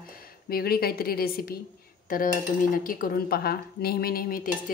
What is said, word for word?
वेगळी काहीतरी रेसिपी, तर तुम्ही नक्की करून पहा. नेहमी नेहमी तेच ते